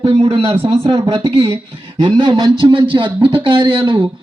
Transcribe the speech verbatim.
ముప్పై మూడున్నర సంవత్సరాలు బ్రతికి ఎన్నో మంచి మంచి అద్భుత కార్యాలు